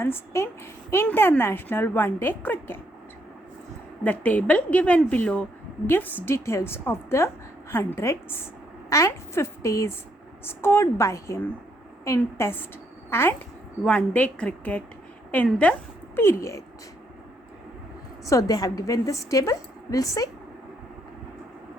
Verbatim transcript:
in international one-day cricket. The table given below gives details of the hundreds and fifties scored by him in Test and one-day cricket in the period. So they have given this table. We'll see.